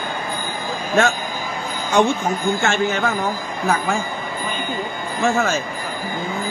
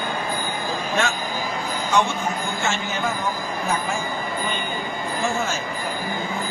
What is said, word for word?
แล้วอาวุธของคุณกายเป็นไงบ้างน้องหนักไหมไม่ไม่เท่าไหร่